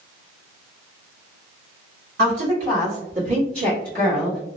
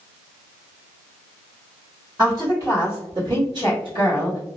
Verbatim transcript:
After the class, the pink-checked girl